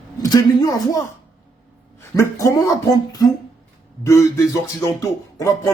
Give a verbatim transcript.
C'est mignon à voir. Mais comment on va prendre tout de, des Occidentaux? On va prendre